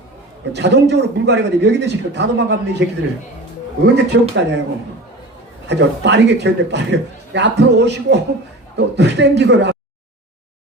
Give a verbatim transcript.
자동적으로 문 가리거든. 여기 있는 새끼들 다 도망가면 이 새끼들 언제 튀어다냐고. 아주 빠르게 튀었는데 빠르게 앞으로 오시고 또, 또 땡기거나